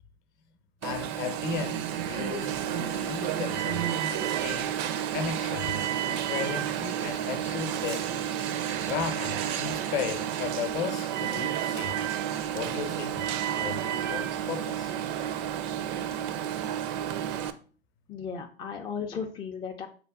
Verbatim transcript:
But at the end, it is two other connections, Graham and Andrew said, Ram is paid for the first what do you think? What's purpose? Yeah, I also feel that